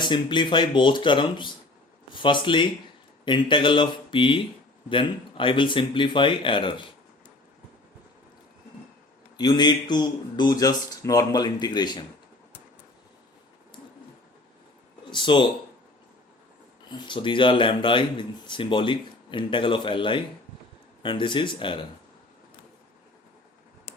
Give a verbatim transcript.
simplify both terms. Firstly, integral of p, then I will simplify error. You need to do just normal integration. So, so these are lambda I with symbolic integral of Li, and this is error.